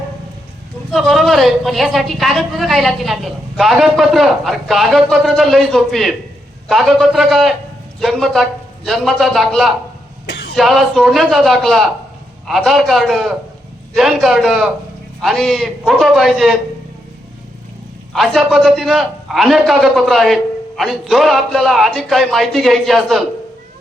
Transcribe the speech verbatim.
तुमचं बरोबर आहे, पण यासाठी कागदपत्र काय लागतील आपल्याला? कागदपत्र? अरे कागदपत्र तर लई सोपी आहेत. कागदपत्र काय? जन्मचा जन्माचा दाखला, शाळा सोडण्याचा दाखला, आधार कार्ड, पॅन कार्ड आणि फोटो पाहिजेत. अशा पद्धतीनं अनेक कागदपत्र आहेत. आणि जर आपल्याला अधिक काही माहिती घ्यायची असेल